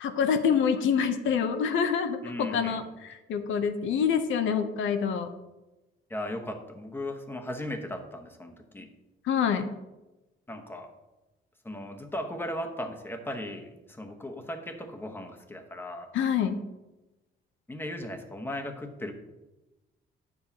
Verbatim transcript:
函館も行きましたよ。う他のん。旅行です。いいですよね、北海道。いや、よかった。僕、その初めてだったんで、その時。はい。なんか、そのずっと憧れはあったんですよ。やっぱり、その僕、お酒とかご飯が好きだから、はい。みんな言うじゃないですか。お前が食ってる